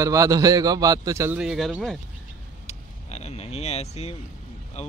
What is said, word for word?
बर्बाद होएगा, बात तो चल रही है घर में। अरे नहीं ऐसी